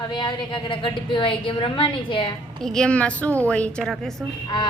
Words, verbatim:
હવે આવરે કાગડા કડી પીવાય ગેમ રમવાની છે. એ ગેમમાં શું હોય જરા કહેશો? આ